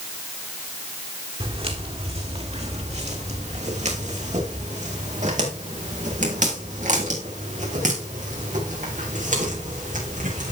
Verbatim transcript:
(no speech)